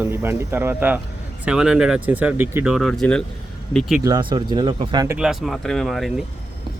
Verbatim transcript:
ఉంది బండి. తర్వాత సెవెన్ హండ్రెడ్ వచ్చింది sir. Dicky door original, dicky glass original, ఒక ఫ్రంట్ గ్లాస్ మాత్రమే మారింది.